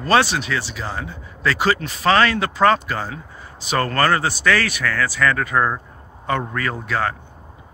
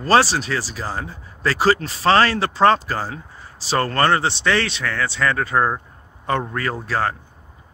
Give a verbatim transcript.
wasn't his gun. They couldn't find the prop gun, so one of the stagehands handed her a real gun.